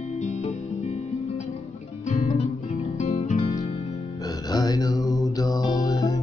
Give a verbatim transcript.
But I know, darling,